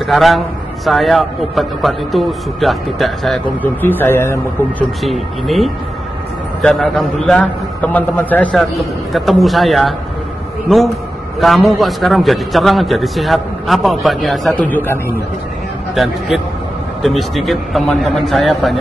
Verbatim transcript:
Sekarang saya obat-obat itu sudah tidak saya konsumsi, saya hanya mengkonsumsi ini. Dan alhamdulillah teman-teman saya, saya ketemu saya, "Nu, kamu kok sekarang jadi cerang, jadi sehat, apa obatnya?" Saya tunjukkan ini. Dan sedikit demi sedikit teman-teman saya banyak